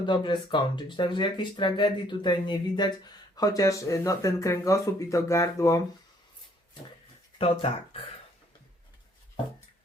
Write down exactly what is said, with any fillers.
dobrze skończyć. Także jakiejś tragedii tutaj nie widać, chociaż no, ten kręgosłup i to gardło to tak.